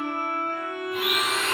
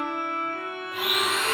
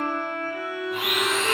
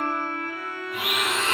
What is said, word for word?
(no speech)